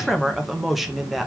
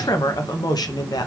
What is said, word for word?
tremor of emotion in that